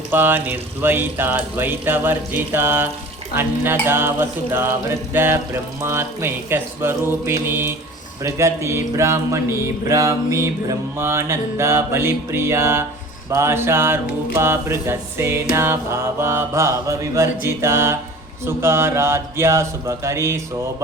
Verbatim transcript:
रूपा निर्द्वैता द्वैतवर्जिता अन्नदा वसुधा वृद्ध ब्रह्मात्मैकस्वरूपिणी भृगति ब्राह्मणी ब्राह्मी ब्रह्मानंदा बलिप्रिया भाषा रूपा भृगसेना भावा भाव विवर्जिता सुकाराध्या शुभकरी शोभा